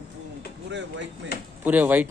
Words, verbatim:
पूरे व्हाइट में पूरे व्हाइट